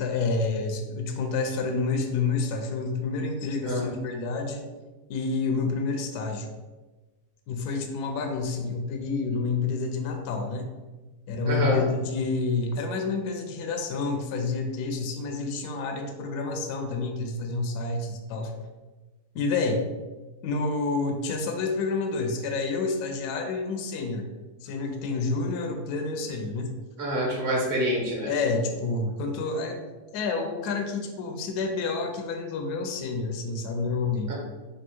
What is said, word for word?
É, eu vou te contar a história do meu, do meu estágio. Foi o meu primeiro emprego, assim, de Ah, verdade, e o meu primeiro estágio. E foi, tipo, uma bagunça, assim. Eu peguei numa empresa de Natal, né? Era uma empresa aham, de... Era mais uma empresa de redação, que fazia texto, assim, mas eles tinham a área de programação também, que eles faziam sites e tal. E, velho, no... tinha só dois programadores, que era eu, o estagiário, e um sênior. Sênior que tem o júnior, o pleno e o sênior, né? aham, tipo, mais experiente, né? É, tipo, quanto. É, é, o cara que, tipo, se der B O, que vai resolver é o sênior, assim, sabe, normalmente.